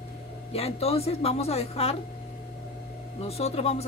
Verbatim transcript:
Ya entonces vamos a dejar, nosotros vamos a